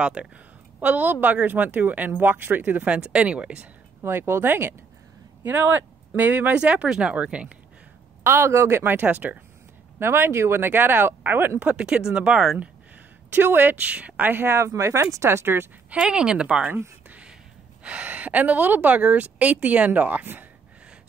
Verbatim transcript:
out there. Well, the little buggers went through and walked straight through the fence anyways. I'm like, well, dang it. You know what? Maybe my zapper's not working. I'll go get my tester. Now, mind you, when they got out, I went and put the kids in the barn, to which I have my fence testers hanging in the barn, and the little buggers ate the end off.